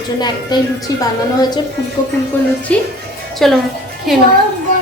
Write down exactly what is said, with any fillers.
জন্য একটাই লুচি বানানো হয়েছে, ফুলকো ফুলকো লুচি। চলো খেয়ে নাও।